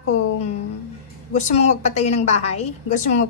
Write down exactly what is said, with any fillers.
Kung gusto mong magpatayo ng bahay, gusto mong